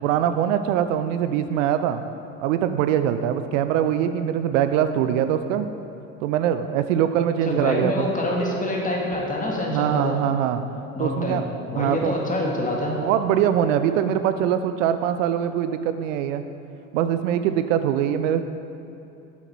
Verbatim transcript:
पुराना फ़ोन है, अच्छा खासा उन्नीस से बीस में आया था, अभी तक बढ़िया चलता है। बस कैमरा वही है कि मेरे से बैक ग्लास टूट गया था उसका, तो मैंने ऐसी लोकल में चेंज करा दिया था। कर्व डिस्प्ले टाइप में आता है ना सेंसर। हाँ हाँ हाँ हाँ तो उसमें हाँ तो अच्छा चलाता है, बहुत बढ़िया फ़ोन है, अभी तक मेरे पास चला। सो चार पाँच साल हो गए, कोई दिक्कत नहीं आई है। बस इसमें एक ही दिक्कत हो गई है मेरे